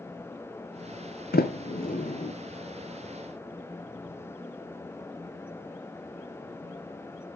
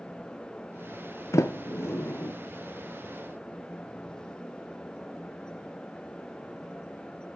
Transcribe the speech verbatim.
(no speech)